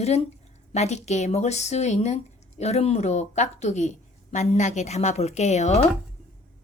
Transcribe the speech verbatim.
오늘은 맛있게 먹을 수 있는 여름무로 깍두기 맛나게 담아 볼게요.